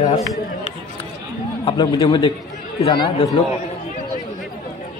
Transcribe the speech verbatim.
आप लोग वीडियो में देख के जाना दस लोग।